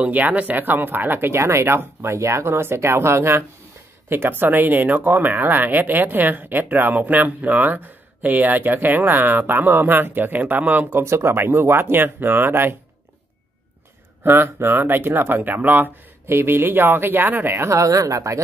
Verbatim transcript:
giá nó sẽ không phải là cái giá này đâu, mà giá của nó sẽ cao hơn ha. Thì cặp Sony này nó có mã là ét ét ha, ét rờ mười lăm đó. Thì uh, trở kháng là tám ôm ha, trở kháng tám ôm, công suất là bảy mươi oát nha. Đó đây. Ha, đó đây chính là phần trạm lo. Thì vì lý do cái giá nó rẻ hơn á, là tại cái